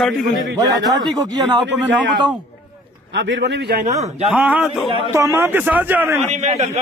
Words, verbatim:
Authority को किया ना, आपको मैं नाम बताऊं? हाँ, बीरबनी भी जाए ना। हाँ हाँ, तो हम आपके साथ जा रहे हैं।